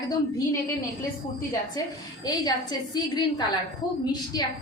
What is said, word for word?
একদম ভি নেকের নেকলেস কুর্তি যাচ্ছে, এই যাচ্ছে সি গ্রিন কালার, খুব মিষ্টি একটা